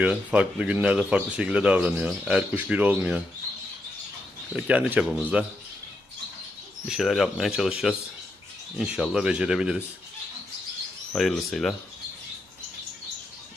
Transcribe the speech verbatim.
Farklı günlerde farklı şekilde davranıyor. Her kuş bir olmuyor. Ve kendi çapımızda bir şeyler yapmaya çalışacağız. İnşallah becerebiliriz. Hayırlısıyla.